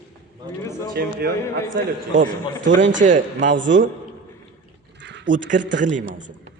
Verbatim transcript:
Chempion, absolyut. Xo'p, to'rtinchi mavzu o'tkir tig'li mavzu.